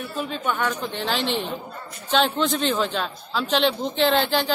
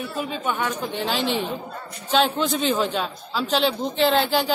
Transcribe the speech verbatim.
बिल्कुल भी पहाड़ को देना ही नहीं है, चाहे कुछ भी हो जाए, हम चले भूखे रह जाए।